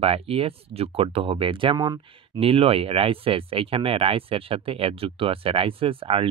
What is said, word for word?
বা ইএস যোগ করতে হবে। যেমন নিলয় রাইসেস, এইখানে রাইসের সাথে এস যুক্ত আছে, রাইসেস আর